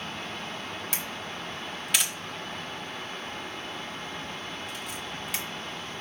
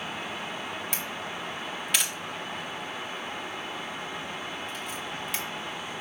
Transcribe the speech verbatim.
(no speech)